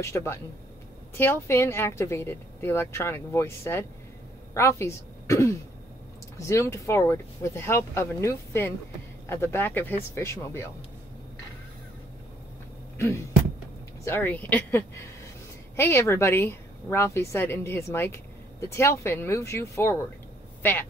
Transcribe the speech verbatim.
pushed a button. Tail fin activated, the electronic voice said. Ralphie's zoomed forward with the help of a new fin at the back of his fishmobile. Sorry. Hey everybody, Ralphie said into his mic. The tail fin moves you forward. Fast.